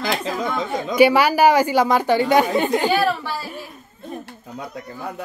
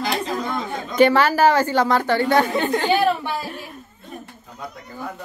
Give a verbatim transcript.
Que manda, va a decir la Marta ahorita. La Marta que manda.